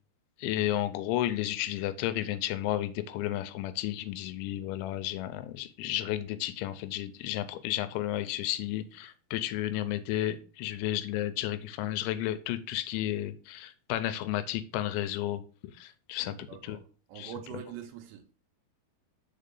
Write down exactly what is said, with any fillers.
Et en gros, les utilisateurs, ils viennent chez moi avec des problèmes informatiques. Ils me disent, oui, voilà, j'ai un- j- je règle des tickets. En fait, j'ai j'ai un, pro- j'ai un problème avec ceci. Peux-tu venir m'aider? Je vais, je l'aide, je règle, enfin, je règle tout, tout ce qui est panne informatique, panne réseau, tout simple, tout, tout D'accord. En gros, tu simplement. règles les soucis.